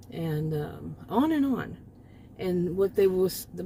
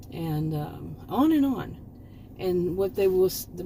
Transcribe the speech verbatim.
and um, on and on. And what they will, the